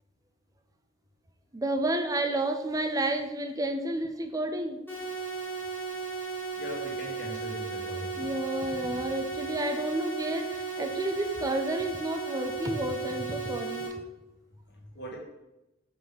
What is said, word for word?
The one I lost my likes will cancel this recording. Yeah, we can cancel this recording. Yeah, yeah. Actually, I don't know where. Actually, this cursor is not working. Also, I'm so sorry. What